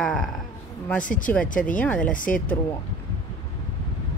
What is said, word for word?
மசிச்சு வச்சதையும் அதில் சேர்த்துருவோம்.